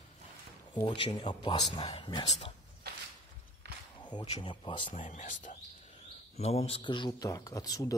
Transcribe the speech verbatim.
Очень опасное место. Очень опасное место. Но вам скажу так, отсюда